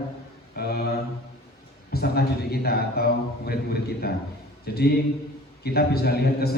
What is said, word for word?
uh, peserta didik kita atau murid-murid kita. Jadi kita bisa lihat ke